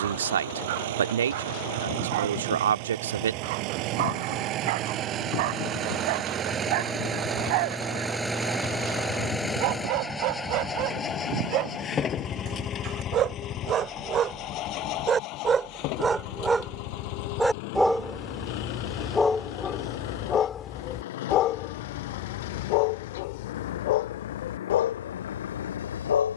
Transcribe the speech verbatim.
sight, but nature exposure objects of it.